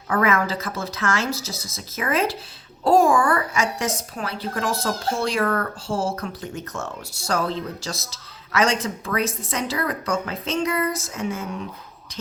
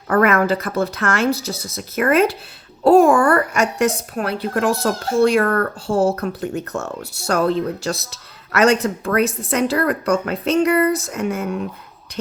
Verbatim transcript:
around a couple of times just to secure it. Or at this point, you could also pull your hole completely closed. So you would just, I like to brace the center with both my fingers and then